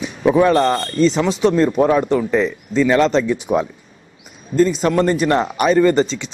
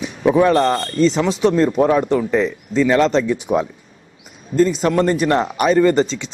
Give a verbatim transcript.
ఒకవేళ ఈ సమస్యతో మీరు పోరాడుతూ ఉంటే దీన్ని ఎలా తగ్గించుకోవాలి, దీనికి సంబంధించిన ఆయుర్వేద చికిత్స